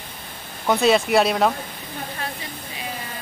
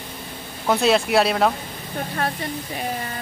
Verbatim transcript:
कौन सा ईयर्स की गाड़ी है मैडम? Two thousand